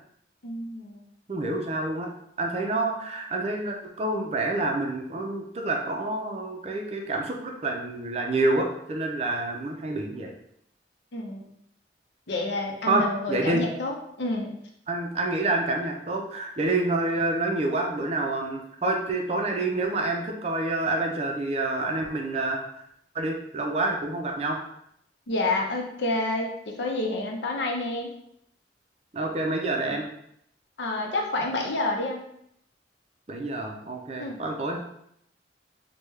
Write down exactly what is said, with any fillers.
Ừm. Không hiểu sao luôn á, anh thấy nó anh thấy nó có vẻ là mình có tức là có cái cái cảm xúc rất là là nhiều á, cho nên là mới hay bị như vậy. Ừm. Vậy là anh Thôi, là một người vậy cảm đi. nhạc tốt. Ừm. Anh anh nghĩ là anh cảm nhạc tốt. Vậy đi thôi, ơ, nói nhiều quá, bữa nào, ờm thôi t tối nay đi, nếu mà em thích coi, ơ, Avengers thì, ờ, anh em mình, ờ, coi đi, lâu quá rồi cũng hông gặp nhau. Dạ, ô kê, vậy có gì hẹn anh tối nay hen. Ô kê, mấy giờ đây Ừm. em? Ờ, chắc khoảng bảy giờ đi anh. bảy giờ, ô kê, Ừm. tối ăn tối.